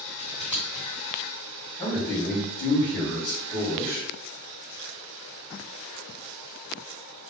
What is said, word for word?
Everything we do here is foolish.